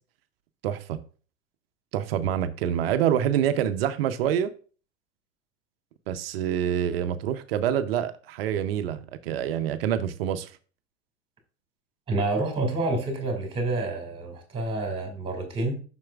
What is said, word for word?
تحفه. تحفه بمعنى الكلمه. عيبها الوحيد ان هي كانت زحمه شويه، بس آه، مطروح كبلد لا حاجه جميله، أك- يعني اكنك مش في مصر. انا رحت مطروح على فكره قبل كده، رحتها مرتين.